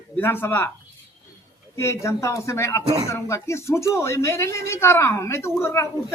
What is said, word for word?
विधानसभा के जनताओं से मैं अपील करूंगा कि सोचो, ये मेरे लिए नहीं कर रहा हूं, मैं तो उड़ रहा हूं।